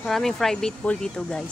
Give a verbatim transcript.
Maraming private pool dito guys.